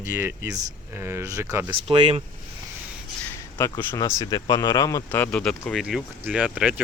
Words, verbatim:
із ЖК дисплеєм. Також у нас іде панорама та додатковий люк для третього